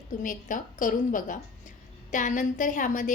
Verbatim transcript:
तुम्ही एकदा करून बघा. त्यानंतर ह्यामध्ये